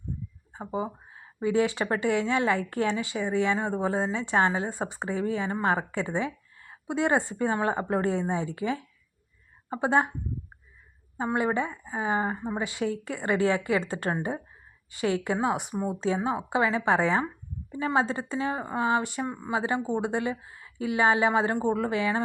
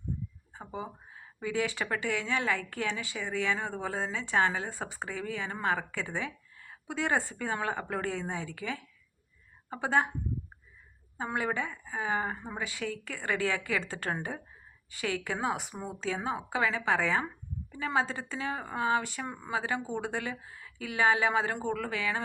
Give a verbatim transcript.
അപ്പോൾ വീഡിയോ ഇഷ്ടപ്പെട്ട് കഴിഞ്ഞാൽ ലൈക്ക് ചെയ്യാനും ഷെയർ ചെയ്യാനും അതുപോലെ തന്നെ ചാനൽ സബ്സ്ക്രൈബ് ചെയ്യാനും മറക്കരുത്. പുതിയ റെസിപ്പി നമ്മൾ അപ്ലോഡ് ചെയ്യുന്നതായിരിക്കുമേ. അപ്പോൾ ദാ നമ്മളിവിടെ നമ്മുടെ ഷെയ്ക്ക് റെഡിയാക്കി എടുത്തിട്ടുണ്ട്. ഷെയ്ക്ക് എന്നോ സ്മൂത്തി എന്നോ ഒക്കെ വേണേൽ പറയാം. പിന്നെ മധുരത്തിന് ആവശ്യം മധുരം കൂടുതൽ ഇല്ല അല്ല മധുരം കൂടുതൽ വേണം